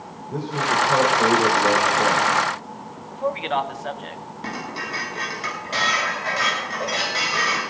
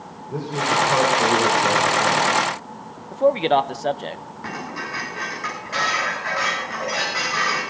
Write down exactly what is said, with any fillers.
This was the part where we were. Before we get off the subject,